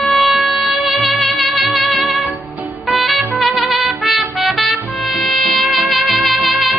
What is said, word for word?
(no speech)